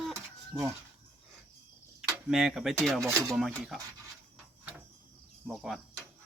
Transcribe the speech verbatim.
บอกแม่กับไปเที่ยวบอกคือบอกมากี่ข่าวบอกก่อน